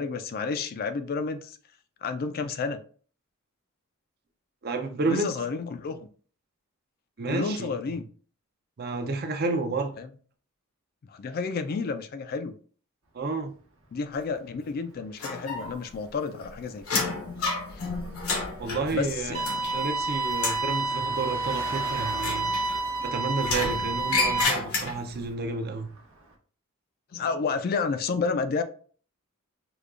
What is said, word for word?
بس معلش لعيبة بيراميدز عندهم كام سنة؟ لعيبة لسه بيراميدز صغيرين كلهم كلهم ماشي، صغيرين ما دي حاجة حلوة برضه. فاهم؟ ما هو دي حاجة جميلة مش حاجة حلوة، اه دي حاجة جميلة جدا مش حاجة حلوة. أنا مش معترض على حاجة زي كده، والله بس يعني انا نفسي بيراميدز ياخد دوري ابطال افريقيا، يعني بتمنى ذلك لان هم بيلعبوا بصراحة السيزون ده جامد قوي. آه، وقافلين على نفسهم بقالهم قد إيه؟